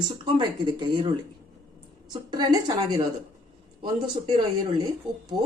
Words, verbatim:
ಸುಟ್ಕೊಬೇಕು ಇದಕ್ಕೆ ಈರುಳ್ಳಿ ಸುಟ್ರೇನೆ ಚೆನ್ನಾಗಿರೋದು. ಒಂದು ಸುಟ್ಟಿರೋ ಈರುಳ್ಳಿ, ಉಪ್ಪು,